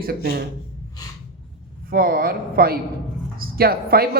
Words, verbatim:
सकते हैं for five, क्या फाइव